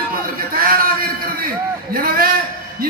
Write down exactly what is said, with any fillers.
அதற்கு தயாராக இருக்கிறது. எனவே